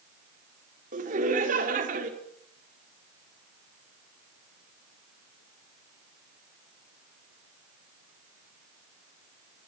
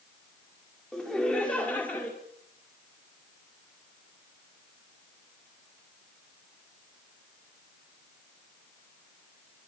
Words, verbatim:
(no speech)